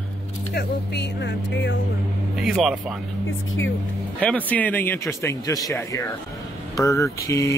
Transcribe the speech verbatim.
He's got little feet and a tail. And he's a lot of fun. He's cute. Haven't seen anything interesting just yet here. Burger King.